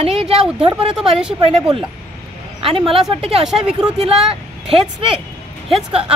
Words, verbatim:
आणि ज्या उद्धटपणे तो माझ्याशी पहिले बोलला आणि मला असं वाटतं की अशा विकृतीला ठेचवे हेच